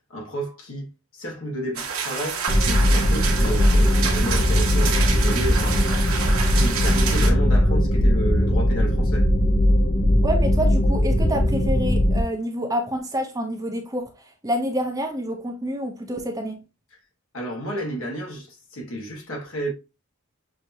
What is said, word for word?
Un prof qui, certes, nous donnait beaucoup de travail, qui vraiment d'apprendre ce qu'était le, le droit pénal français. Ouais, mais toi, du coup, est-ce que tu as préféré euh, niveau apprentissage, enfin niveau des cours, l'année dernière, niveau contenu, ou plutôt cette année? Alors moi, l'année dernière, j- c'était juste après